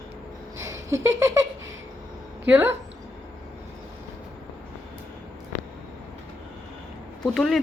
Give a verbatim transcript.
কি হলো পুতুল